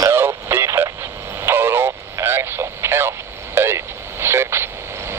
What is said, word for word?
No defects. Total axle count eight six.